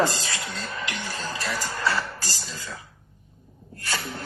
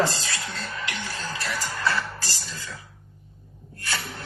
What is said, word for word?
dix-huit mai deux mille vingt-quatre à dix-neuf heures.